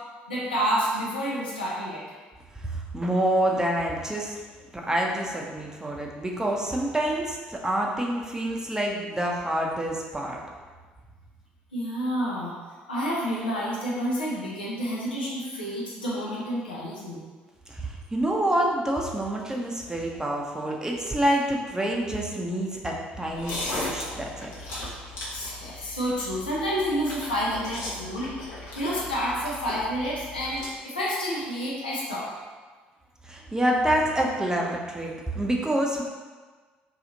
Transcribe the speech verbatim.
the task before even starting it. More than I just I just admit for it because sometimes the arting feels like the hardest part. Yeah, I have realized that once I begin, the hesitation fades, the momentum carries me. You know what? Those momentum is very powerful. It's like the brain just needs a tiny push. That's it. That's so true. Sometimes I use the five minutes rule. You know, start for five minutes, and if I still hate, I stop. Yeah, that's a clever trick because